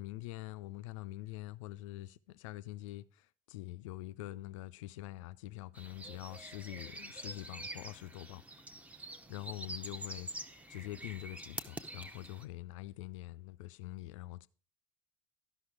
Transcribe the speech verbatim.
明天我们看到明天或者是下个星期几有一个那个去西班牙机票，可能只要十几十几磅或二十多磅，然后我们就会直接订这个机票，然后就会拿一点点那个行李，然后